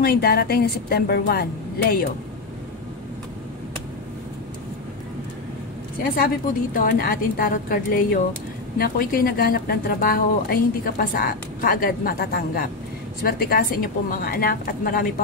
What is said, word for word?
Ngayon darating na September first, Leo. Sinasabi po dito na ating tarot card Leo na kung ikaw'y naghanap ng trabaho ay hindi ka pa sa kaagad matatanggap. Swerte ka sa inyo po mga anak at marami pa